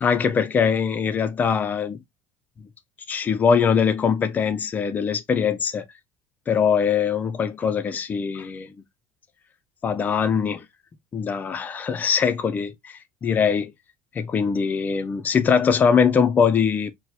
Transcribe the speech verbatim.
Anche perché i in realtà ci vogliono delle competenze, delle esperienze, però è un qualcosa che si fa da anni, da secoli direi, e quindi, mhmm, si tratta solamente un po' di